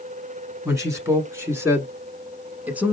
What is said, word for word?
When she spoke, she said, "It's only